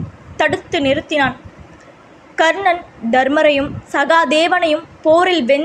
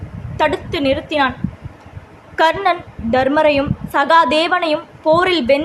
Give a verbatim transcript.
தடுத்து நிறுத்தினான். கர்ணன் தர்மரையும் சகாதேவனையும் போரில் வென்று